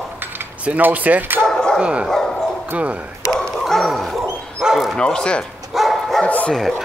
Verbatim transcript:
Sit. No, sit. Good. Good. Good. Good. No, sit. Good sit.